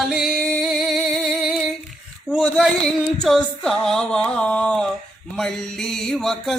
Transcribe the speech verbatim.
ఉదయించొస్తావా మళ్ళీ ఒక